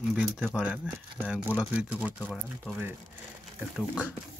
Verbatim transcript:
বেলতে পারেন, গোলাকৃতি করতে পারেন, তবে একটু